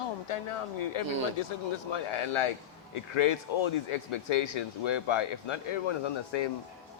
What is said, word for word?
oh, dynamic, everybody, mm. this and this money. And like, it creates all these expectations whereby if not everyone is on the same